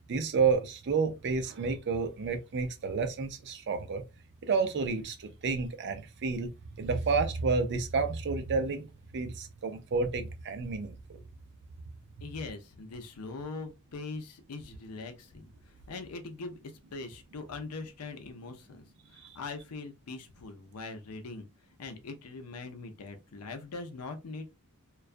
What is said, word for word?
This uh, slow pace maker make, makes the lessons stronger. It also reads to think and feel. In the fast world, this calm storytelling feels comforting and meaningful. Yes, the slow pace is relaxing and it gives space to understand emotions. I feel peaceful while reading and it reminds me that life does not need